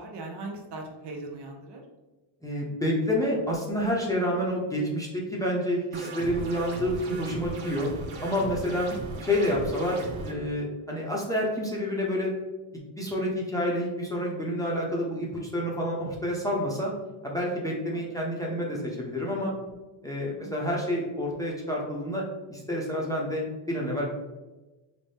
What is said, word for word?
Yani hangisi daha çok heyecan uyandırır? Eee, bekleme aslında her şeye rağmen o geçmişteki bence hislerin uyandırdığı fikir hoşuma gidiyor. Ama mesela şey de yapsalar, eee, hani, aslında eğer kimse birbirine böyle ik bir sonraki hikâyeyle, bir sonraki bölümle alakalı bu ipuçlarını falan ortaya salmasa, ha, belki beklemeyi kendi kendime de seçebilirim ama, eee, mesela her şey ortaya çıkartıldığında ister istemez ben de bir an evvel